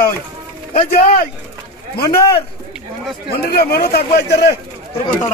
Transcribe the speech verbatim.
ए जय मनर मनर मनो ताको इधर रे